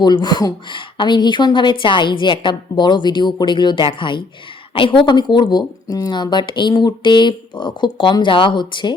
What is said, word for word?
বলবো, আমি ভীষণভাবে চাই যে একটা বড় ভিডিও করে এগুলো দেখাই। আই হোপ আমি করব, বাট এই মুহূর্তে খুব কম যাওয়া হচ্ছে।